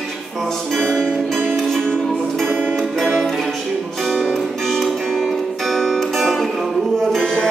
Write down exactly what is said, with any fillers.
(no speech)